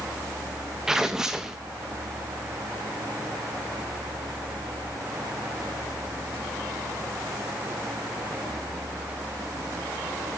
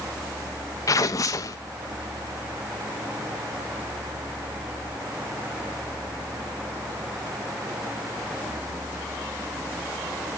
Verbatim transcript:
(no speech)